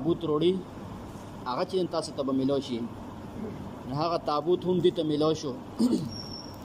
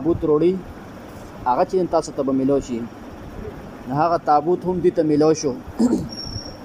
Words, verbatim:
تابوت وروړي هغه چې تاسو ته به ملو شي، هغه تابوت هم دې ته ملو شو